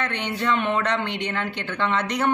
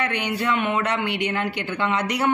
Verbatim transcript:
ரேஞ்சா மோடா மீடியனான்னு கேட்டிருக்காங்க. அதிகமாக